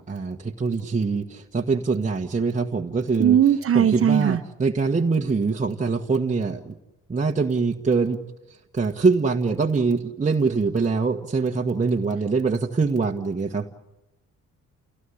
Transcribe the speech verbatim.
อ่า เทคโนโลยีเสียเป็นส่วนใหญ่ ใช่ไหมครับผม ก็คือือม ใช่ ผมคิใดช่ว่า ค่ะ ในการเล่นมือถือของแต่ละคนเนี่ย น่าจะมีเกิน ก่า ครึ่งวันเนี่ย ต้องมีเล่นมือถือไปแล้ว ใช่ไหมครับผม ใน หนึ่ง วันเนี่ย เล่นไปแล้วสักครึ่งวัน อย่างเงี้ยครับ